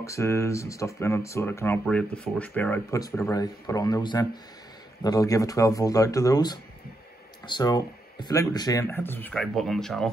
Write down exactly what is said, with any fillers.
boxes and stuff in it so that I can operate the four spare outputs, whatever I put on those then. That'll give a twelve volt out to those. So if you like what you're seeing, hit the subscribe button on the channel.